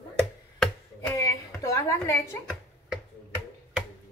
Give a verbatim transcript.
eh, todas las leches